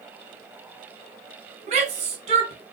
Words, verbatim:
Mister